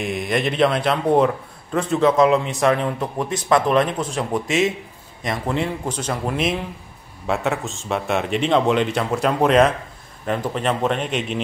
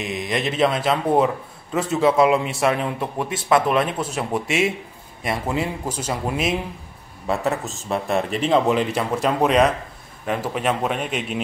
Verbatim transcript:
Ya, jadi jangan campur. Terus juga kalau misalnya untuk putih, spatulanya khusus yang putih, yang kuning khusus yang kuning, butter khusus butter. Jadi nggak boleh dicampur-campur ya. Dan untuk pencampurannya kayak gini.